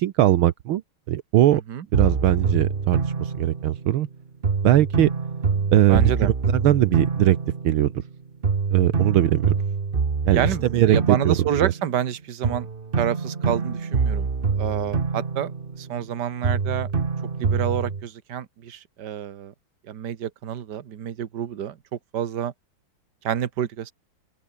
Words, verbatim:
reyting almak mı? Hani, Hı o hı. biraz bence tartışması gereken soru. Belki, eee, Bence de. hükümetlerden de bir direktif geliyordur. Eee, onu da bilemiyoruz. Yani Yani, istemeyerek ya, de bana da yapıyordur soracaksan bence hiçbir zaman tarafsız kaldığını düşünmüyorum. Aaa, hatta son zamanlarda çok liberal olarak gözüken bir, eee, ya, medya kanalı da, bir medya grubu da çok fazla kendi politikası